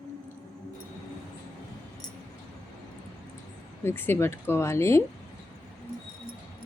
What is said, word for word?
Mixie పట్టుకోవాలి.